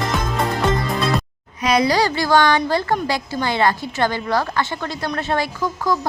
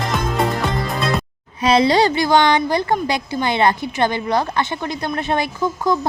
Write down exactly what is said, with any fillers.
Hello everyone, welcome back to my রাখি travel blog. আশা করি তোমরা সবাই খুব খুব